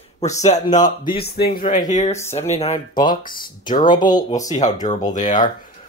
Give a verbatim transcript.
We're setting up these things right here, seventy-nine bucks, durable. We'll see how durable they are.